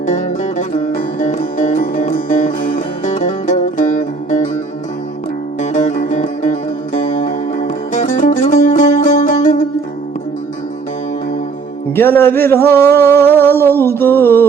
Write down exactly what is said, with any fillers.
Gene bir hal oldu